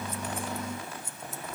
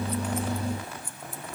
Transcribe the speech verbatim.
(no speech)